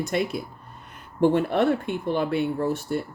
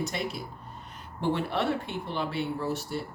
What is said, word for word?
take it. But when other people are being roasted,